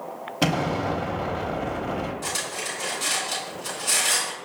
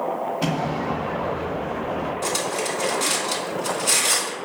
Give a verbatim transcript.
(no speech)